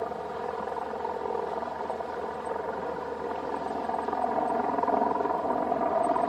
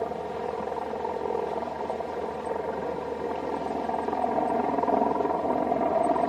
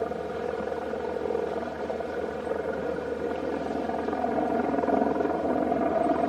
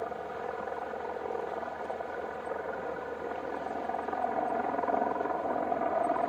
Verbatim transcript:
(no speech)